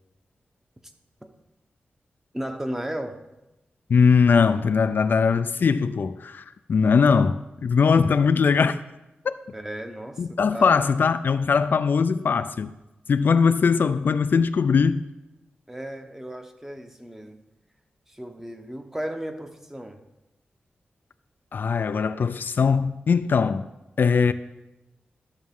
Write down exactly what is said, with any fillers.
Natanael? Não, pô, na, na, na discípulo, pô. Não é não. Nossa, tá muito legal. É, nossa, Tá tá. fácil, tá? É um cara famoso e fácil. Se quando você, só, quando você descobrir, É, eu acho que é isso mesmo. Deixa eu ver, viu? Qual era a minha profissão? ah, agora a profissão. Então, é,